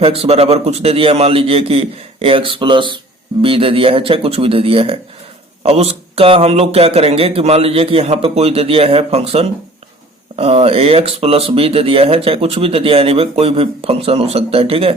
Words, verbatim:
X बराबर कुछ दे दिया है, मान लीजिए कि ए एक्स प्लस बी दे दिया है, चाहे कुछ भी दे दिया है। अब उसका हम लोग क्या करेंगे कि मान लीजिए कि यहाँ पे कोई दे दिया है फंक्शन ए एक्स प्लस बी दे दिया है, चाहे कुछ भी दे दिया है, एनीवे कोई भी फंक्शन हो सकता है, ठीक है।